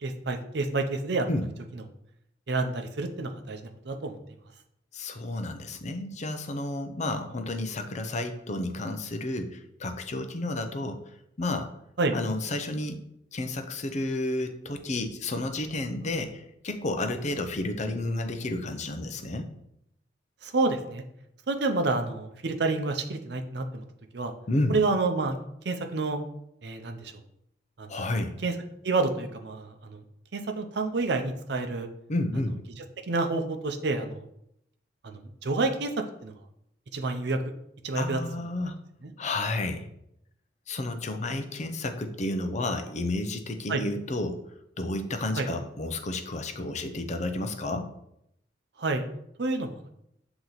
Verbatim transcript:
ケースバイケースバイケースでやっうん。ぱ特徴機能を選んだりするっていうのが大事なことだと思っています。そうなんですね。じゃあ、その、まあ、本当に桜サイトに関する拡張機能だと、まあ、あはい。の、最初に検索する時、その時点で、結構ある程度フィルタリングができる感じなんですね。そうですね。それでもまだあの、フィルタリングがしきれてないなって思った時は、うん。これがあの、まあ、検索の、えーなんでしょう、あの、はい。検索キーワードというか、まあ、あの、検索の単語以外に使える、うんうあの、ん。技術的な方法として、あのあの、除外検索っていうのが一番有役一番あ役立つと思ってるんであ、すよね。はい。その除外検索っていうのは、イメージ的にはい。言うと、どういった感はい。じか、もう少し詳しく教えていただけますか？はい。というのも